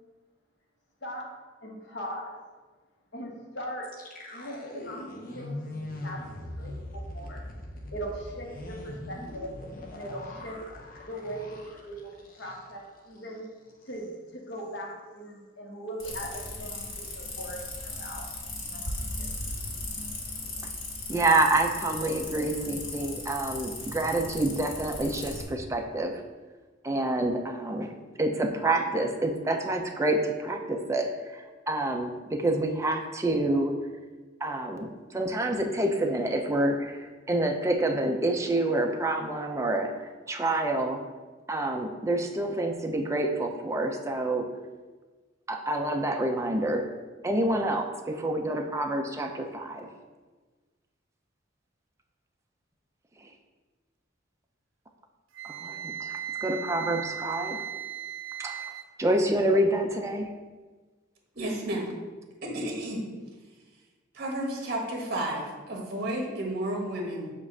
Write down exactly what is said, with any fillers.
stop and pause and start looking how healing happens for people more. It'll shift your perspective, and it'll shift the way you're able to process, even to, to go back and, and look at the things with the words in your mouth. Yeah, I totally agree, Cece. Um, gratitude definitely shifts perspective, and um, it's a practice. It's, that's why it's great to practice it, um, because we have to, um, sometimes it takes a minute. If we're in the thick of an issue or a problem or a trial, um, there's still things to be grateful for. So I, I love that reminder. Anyone else before we go to Proverbs chapter five? Go to Proverbs five. Joyce, you want to read that today? Yes, ma'am. Proverbs chapter five. Avoid immoral women.